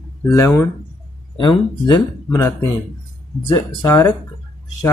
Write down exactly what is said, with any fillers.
लवण एवं जल बनाते हैं। सारक